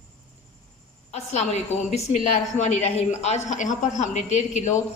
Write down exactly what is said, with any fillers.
अस्सलाम वालेकुम, बिस्मिल्लाहिर्रहमानिर्रहीम। आज यहाँ पर हमने डेढ़ किलो